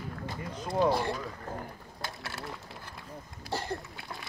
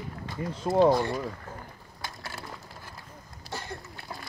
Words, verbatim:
听说啊，我。